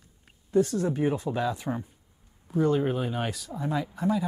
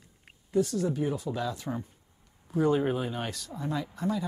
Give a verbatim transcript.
This is a beautiful bathroom. Really, really nice. I might, I might have